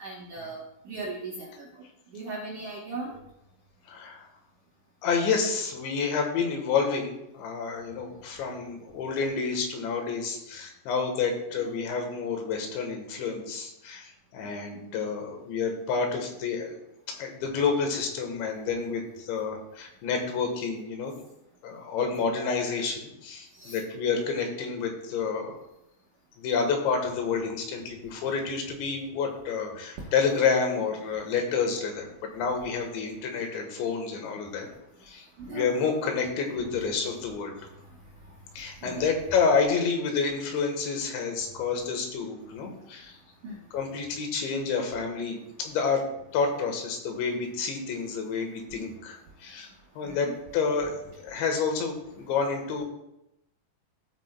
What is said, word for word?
and uh, priorities and all. Do you have any idea on it? Uh, yes, we have been evolving, uh, you know, from olden days to nowadays. Now that uh, we have more Western influence, and uh, we are part of the uh, the global system, and then with uh, networking, you know, uh, all modernization, that we are connecting with uh, the other part of the world instantly. Before it used to be what uh, telegram or uh, letters rather, but now we have the internet and phones and all of that. We are Yeah. more connected with the rest of the world, and that Yeah. uh, ideally with the influences has caused us to, you know, completely change our family, the, our thought process, the way we see things, the way we think, and that uh, has also gone into